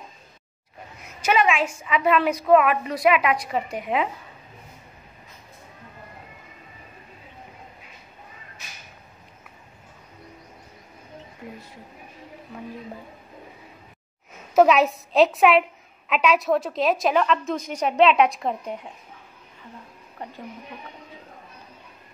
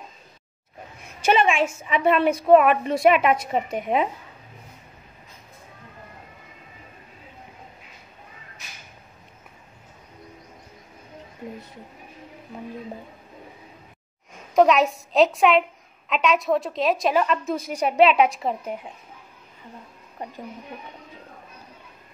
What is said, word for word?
चलो गाइस, अब हम इसको हॉट ग्लू से अटैच करते हैं। तो गाइस एक साइड अटैच हो चुके हैं, चलो अब दूसरी साइड भी अटैच करते हैं।